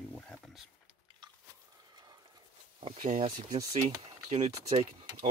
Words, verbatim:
See what happens. Okay, as you can see, you need to take